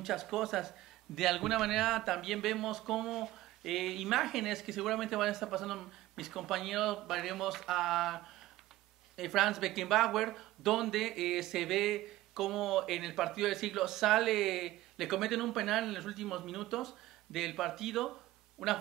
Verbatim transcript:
muchas cosas. De alguna manera también vemos cómo eh, imágenes que seguramente van a estar pasando mis compañeros, veremos a eh, Franz Beckenbauer, donde eh, se ve cómo en el partido del siglo sale, le cometen un penal en los últimos minutos del partido, una